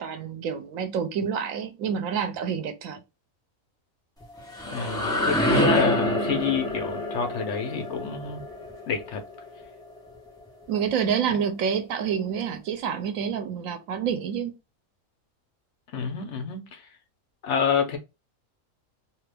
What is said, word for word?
toàn, kiểu, metal kim loại ấy, nhưng mà nó làm tạo hình đẹp thật. Mình nghĩ là xê giê, kiểu, cho thời đấy thì cũng đẹp thật. Mình cái thời đấy làm được cái tạo hình với cả kỹ xảo như thế là là quá đỉnh ấy chứ. Ừm hứm, ừm hứm. Ờ, thế